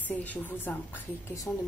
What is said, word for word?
Je vous en prie, question de